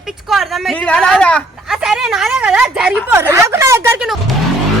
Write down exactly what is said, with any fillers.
పిచ్చుకోరదా సరే నాదే కదా జరిగిపో నాకు నా దగ్గరికి నువ్వు